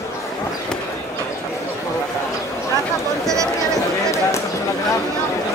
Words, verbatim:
Rafa, ponte de